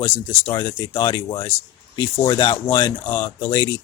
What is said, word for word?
wasn't the star that they thought he was. Before that one, uh, the lady